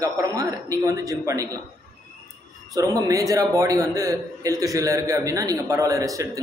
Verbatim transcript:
அப்புறமா நீங்கள் வந்து ஜிம் பண்ணிக்கலாம். ஸோ ரொம்ப மேஜராக பாடி வந்து ஹெல்த் இஷ்யூவில் இருக்குது அப்படின்னா நீங்கள் பரவாயில்ல ரெஸ்ட் எடுத்துங்க.